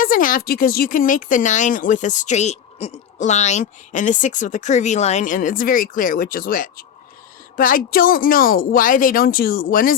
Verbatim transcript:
doesn't have to, because you can make the nine with a straight line and the six with a curvy line, and it's very clear which is which. But I don't know why they don't do one is